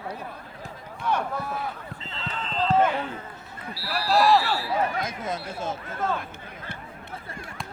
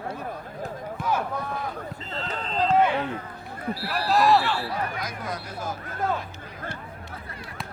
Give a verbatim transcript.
아이고 안 돼서.